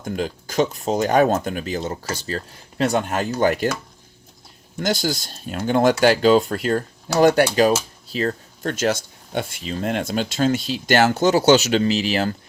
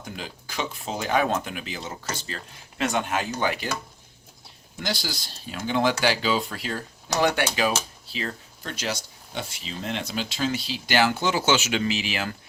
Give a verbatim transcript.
them to cook fully. I want them to be a little crispier. Depends on how you like it. And this is, you know, I'm going to let that go for here. I'm going to let that go here for just a few minutes. I'm going to turn the heat down a little closer to medium.